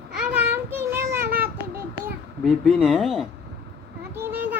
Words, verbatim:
ਬੀਬੀ ਨੇ